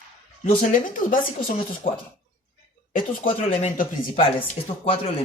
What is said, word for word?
Los elementos básicos son estos cuatro. Estos cuatro elementos principales, estos cuatro elementos